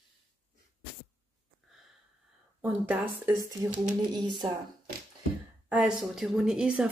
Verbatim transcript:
Und das ist die Rune Isa. Also die Rune Isa